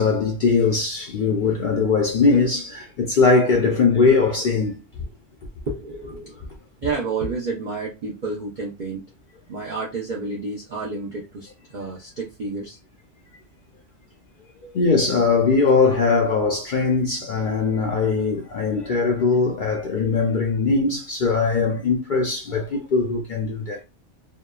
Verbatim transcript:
uh, details you would otherwise miss. It's like a different way of seeing. Yeah, I've always admired people who can paint. My artist abilities are limited to uh, stick figures. Yes, uh, we all have our strengths, and I, I am terrible at remembering names, so I am impressed by people who can do that.